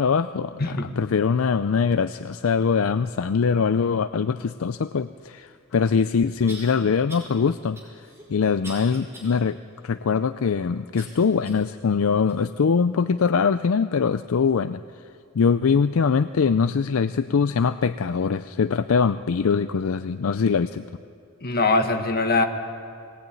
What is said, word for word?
Trabajo. No, prefiero una, una de graciosa, algo de Adam Sandler o algo, algo chistoso, pues. Pero sí, sí, sí, sí las veo, no, por gusto. Y las más me re- recuerdo que, que estuvo buena, según yo. Estuvo un poquito raro al final, pero estuvo buena. Yo vi últimamente, no sé si la viste tú, se llama Pecadores. Se trata de vampiros y cosas así. No sé si la viste tú. No, esa sí no la,